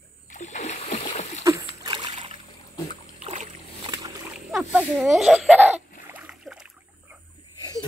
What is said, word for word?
Apa sih?